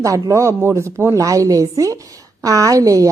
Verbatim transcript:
దాంట్లో మూడు స్పూన్లు ఆయిల్ వేసి ఆయిల్ వేయాలి.